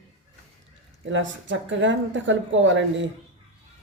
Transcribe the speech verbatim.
ఇలా చక్కగా అంతా కలుపుకోవాలండి.